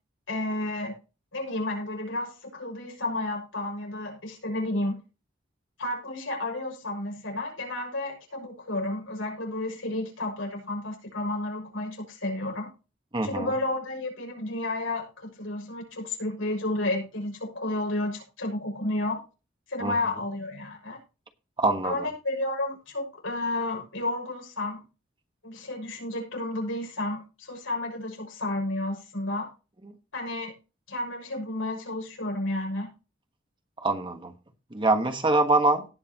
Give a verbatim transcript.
Eee, ne bileyim, hani, böyle, biraz sıkıldıysam hayattan ya da, işte, ne bileyim, farklı bir şey arıyorsam mesela genelde kitap okuyorum. Özellikle, böyle, seri kitapları, fantastik romanlar okumayı çok seviyorum. Hı Çünkü, hı. böyle, orada yepyeni bir dünyaya katılıyorsun ve çok sürükleyici oluyor. Et dili çok kolay oluyor, çok çabuk okunuyor. Hı Seni bayağı hı. alıyor yani. Anladım. Örnek veriyorum, çok, ııı, yorgunsam, bir şey düşünecek durumda değilsem sosyal medya da çok sarmıyor aslında. Hani, kendime bir şey bulmaya çalışıyorum yani. Anladım. Ya, mesela bana